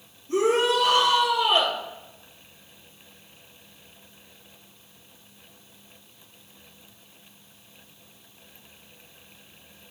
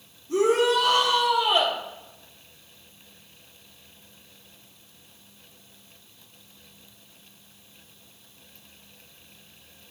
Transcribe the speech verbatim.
(no speech)